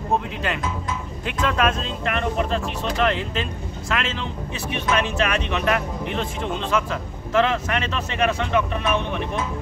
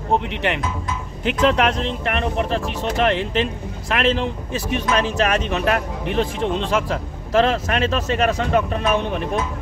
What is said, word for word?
OPD time ठिक छ दार्जिलिङ टाढो पर्छ चिसो छ हेनतेन साढे नौ एक्सक्युज मानिन्छ आधी घन्टा ढिलो छिटो हुनसक्छ तर साढे दस एघारसम्म डाक्टर नआउनु भनेको